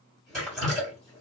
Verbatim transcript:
(no speech)